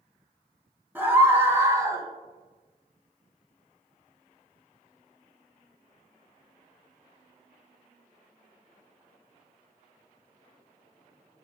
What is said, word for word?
(no speech)